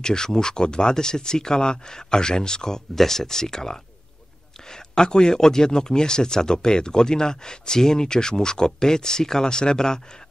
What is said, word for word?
ćeš muško dvadeset sikala, a žensko deset sikala. Ako je od jednog mjeseca do pet godina, cijenit ćeš muško pet sikala srebra,